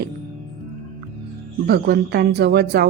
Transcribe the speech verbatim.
भगवंतांजवळ जाऊ